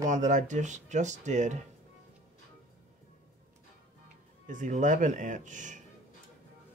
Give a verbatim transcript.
one that I just, just did is eleven inch.